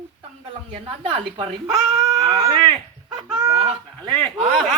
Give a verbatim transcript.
Tanggal lang yan, nadali pa rin. Ale! Ale!